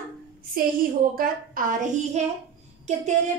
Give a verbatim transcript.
से ही होकर आ रही है कि तेरे